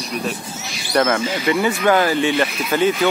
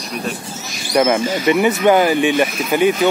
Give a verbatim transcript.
تمام. بالنسبة للاحتفالية